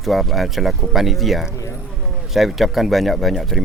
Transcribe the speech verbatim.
Ketua selaku panitia, saya ucapkan banyak-banyak terima kasih.